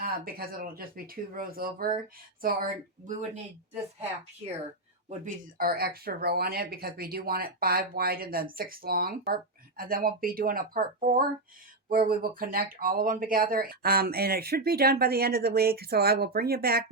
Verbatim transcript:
uh, because it'll just be two rows over. So our, we would need this half here would be our extra row on it, because we do want it five wide and then six long. And then we'll be doing a part four where we will connect all of them together. Um, and it should be done by the end of the week. So I will bring you back